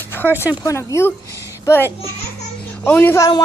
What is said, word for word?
person point of view, but only if I don't want